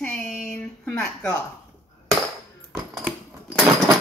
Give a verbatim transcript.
Hymad goth.